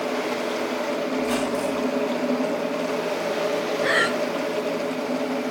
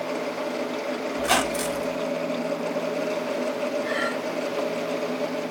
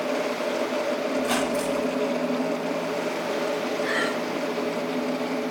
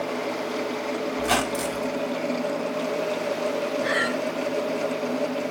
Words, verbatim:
(no speech)